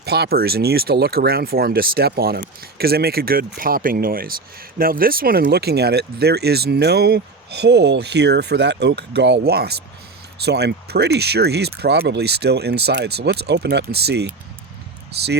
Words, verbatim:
poppers, and you used to look around for them to step on them because they make a good popping noise. Now this one, in looking at it, there is no hole here for that oak gall wasp. So I'm pretty sure he's probably still inside. So let's open up and see. See